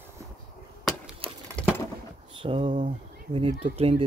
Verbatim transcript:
So we need to clean this